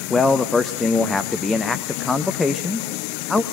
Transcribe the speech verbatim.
Well, the first thing will have to be an act of convocation.